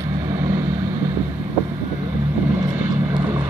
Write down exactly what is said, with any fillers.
(no speech)